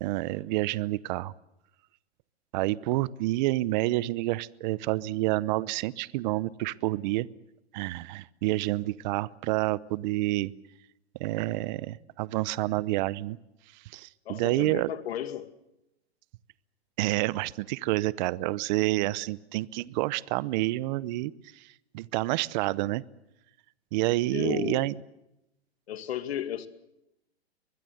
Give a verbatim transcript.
uh, viajando de carro. Aí por dia, em média, a gente gast... fazia novecentos quilômetros por dia viajando de carro para poder é, avançar na viagem, né? Nossa, e daí é muita coisa. É bastante coisa, cara. Você assim tem que gostar mesmo de de estar na estrada, né? E aí, e Eu, aí eu sou de, eu